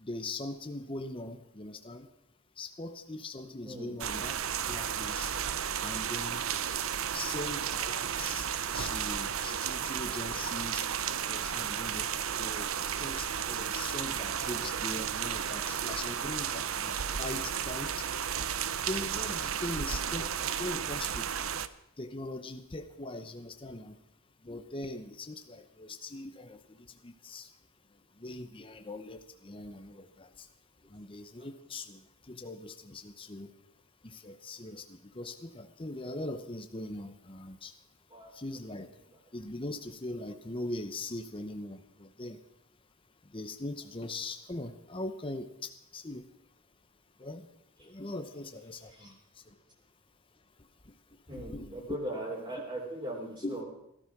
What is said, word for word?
there is something going on. You understand? Spot if something is going on in that particular place, and then send to security agencies, and then they send send their troops there, and all of that. There are some things that are quite quite. Then one of the things is when it comes to technology, tech wise, you understand now. But then it seems like we're still kind of a little bit way behind or left behind and all of that. And there is need to put all those things into effect seriously, because look, I think there are a lot of things going on, and it feels like it begins to feel like nowhere is safe anymore. But then there's need to just come on. How can see? Well, a lot of things are just happening. So. Hmm, my brother, I, I, I think I'm sure.